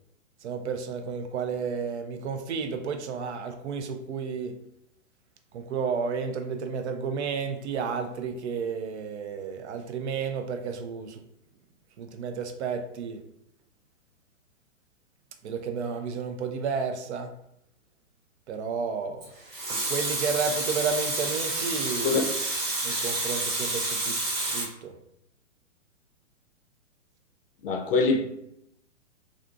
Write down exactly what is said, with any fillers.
sono persone con le quali mi confido, poi ci sono alcuni su cui, con cui ho, entro in determinati argomenti, altri, che, altri meno, perché su, su, su determinati aspetti vedo che abbiamo una visione un po' diversa, però quelli che reputo veramente amici mi confronto sempre su tutto. Ma quelli